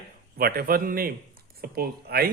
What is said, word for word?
whatever name, suppose I